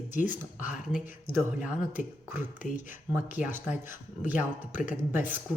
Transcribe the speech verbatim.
Дійсно гарний, доглянутий, крутий макіяж. Навіть я, от, наприклад, без